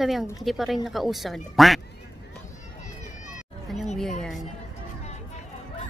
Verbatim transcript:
Sabi ang hindi pa rin nakausad. Anong view yan?